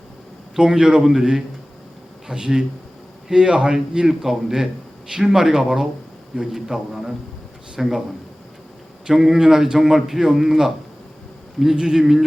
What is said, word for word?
동지 여러분들이 다시 해야 할 일 가운데 실마리가 바로 여기 있다고 나는 생각합니다. 전국연합이 정말 필요 없는가? 민주주의 민주